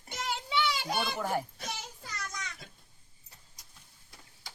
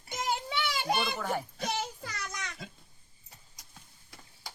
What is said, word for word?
गोड गोड आहे